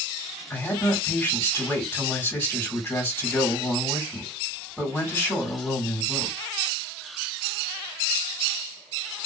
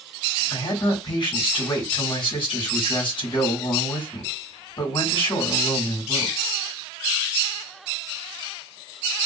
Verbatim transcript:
I had not patience to wait till my sisters were dressed to go along with me, but went ashore alone in the boat.